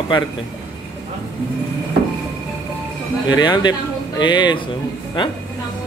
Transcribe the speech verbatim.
Aparte. Deberían de... Eso. ¿Ah?